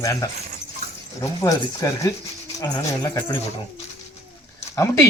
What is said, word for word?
வேண்டாம், ரொம்ப ரிஸ்க்காக இருக்குது. அதனால் எல்லாம் கட் பண்ணி போட்டுருவோம். அமுட்டி